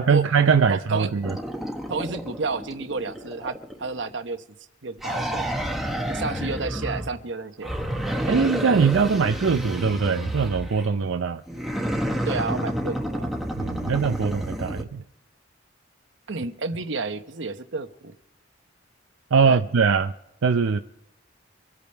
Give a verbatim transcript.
跟开杠杆也差不多。同一只股票我经历过两次，它它都来到六十六十，上去又再下来，上去又再下来。哎，这样你这样是买个股对不对？不然怎么波动这么大？对啊，我买个股。那这样波动会大一点。那你 N V I D I A 不是也是个股？哦，对啊，但是